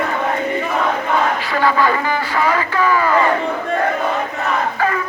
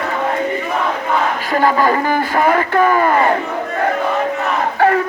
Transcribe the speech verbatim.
সেনাবাহিনী সরকার